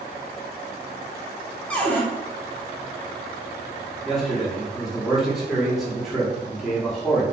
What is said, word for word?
Yesterday was the worst experience of the trip and gave a horrid